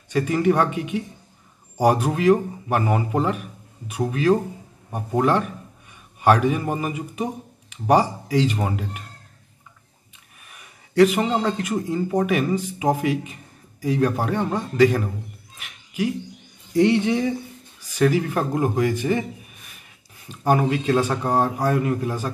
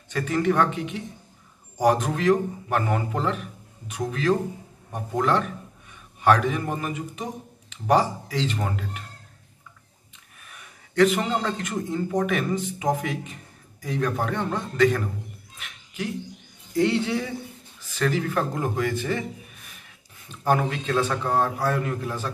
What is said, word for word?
সেই তিনটি ভাগ কী কী? অধ্রুবীয় বা নন পোলার, ধ্রুবীয় বা পোলার, হাইড্রোজেন বন্ধনযুক্ত বা এইচ বন্ডেড। এর সঙ্গে আমরা কিছু ইম্পর্টেন্স টপিক এই ব্যাপারে আমরা দেখে নেব। কি এই যে শ্রেণী বিভাগগুলো হয়েছে, আণবিক কেলাসাকার, আয়নীয় কেলাসাকার,